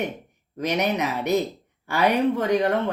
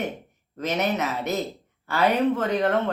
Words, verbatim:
வினை நாடி ஐம்பொறிகளும்